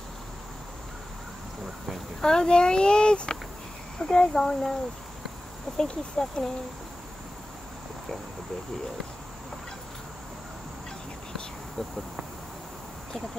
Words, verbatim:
Oh, there he is. Look at his long nose. I think he's sucking in. Look how big he is. Take a picture. Take a picture.